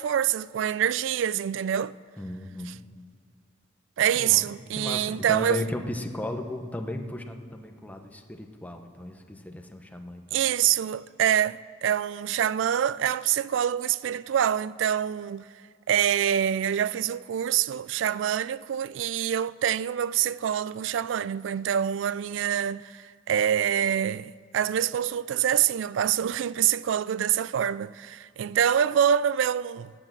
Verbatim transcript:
forças, com energias, entendeu? Hum. É isso. Pô, e então eu. que é um psicólogo também puxado também pro lado espiritual. Então isso que seria ser um xamã. Então. Isso é, é um xamã, é um psicólogo espiritual. Então é, eu já fiz o curso xamânico e eu tenho meu psicólogo xamânico. Então a minha. É, as minhas consultas é assim, eu passo em psicólogo dessa forma. Então eu vou no meu